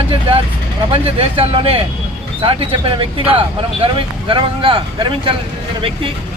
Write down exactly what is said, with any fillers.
ప్రపంచ దేశాల్లోనే సాటి చెప్పిన వ్యక్తిగా మనం గర్వ గర్వంగా గర్వించాల్సిన వ్యక్తి.